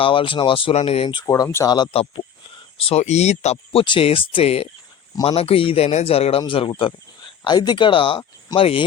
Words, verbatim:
కావాల్సిన వస్తువులను చేయించుకోవడం చాలా తప్పు. సో ఈ తప్పు చేస్తే మనకు ఇదనేది జరగడం జరుగుతుంది. అయితే ఇక్కడ మరి